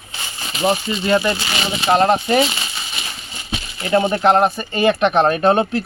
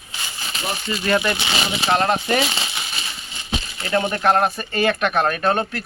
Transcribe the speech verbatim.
blouse piece দুই হাতে মধ্যে কালার আছে, এটার মধ্যে কালার আছে, এই একটা কালার, এটা হলো পিক